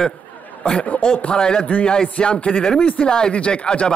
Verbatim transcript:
O parayla dünyayı siyam kedileri mi istila edecek acaba?